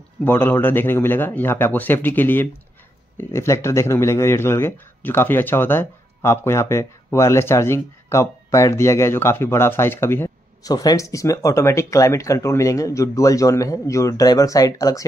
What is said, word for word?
Bottle holder देखने को मिलेगा। यहाँ पे आपको सेफ्टी के लिए रिफ्लेक्टर देखने को मिलेंगे रेड कलर के, जो काफ़ी अच्छा होता है। आपको यहाँ पे वायरलेस चार्जिंग का पैड दिया गया है जो काफ़ी बड़ा साइज का भी है। सो so फ्रेंड्स, इसमें ऑटोमेटिक क्लाइमेट कंट्रोल मिलेंगे जो डुअल जोन में है, जो ड्राइवर साइड अलग से